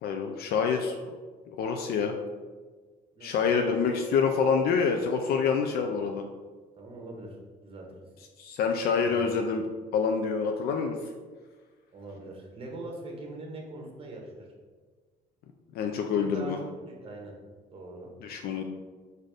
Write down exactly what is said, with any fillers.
Hayır oğlum, şair. O nasıl ya? Şaire dönmek istiyorum falan diyor ya. O soru yanlış abi orada. Tamam, olabilir. Düzeltiriz. Sen şairi özledim falan diyor. Hatırlamıyor musun? Olabilir. Legolas ve Gimli ne konusunda yarışır? En çok öldürme. Aynen. Doğru. Düşmanı